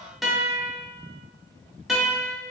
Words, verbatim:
(no speech)